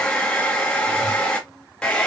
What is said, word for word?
(no speech)